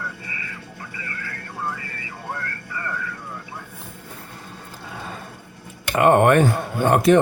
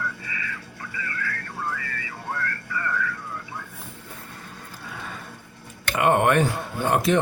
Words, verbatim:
Ah ouais, ok.